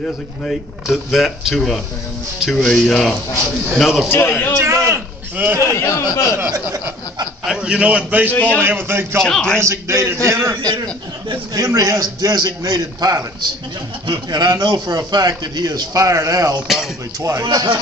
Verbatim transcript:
Designate that to a to a uh, another flag. John, uh, you know, in baseball they have a thing called John. designated hitter. Henry has designated pilots, and I know for a fact that he has fired Al probably twice.